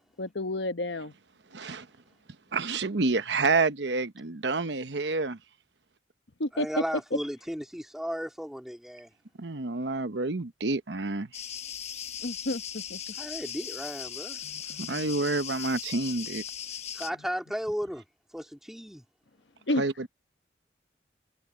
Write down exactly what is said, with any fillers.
Put the wood down. She be hijacking dumb as hell. I ain't gonna lie, fully Tennessee sorry fuck on that game. I ain't gonna lie, bro. You dick Ryan. How that dick Ryan, bro? Why you worried about my team, bitch? Cause I tried to play with him for some cheese. Play with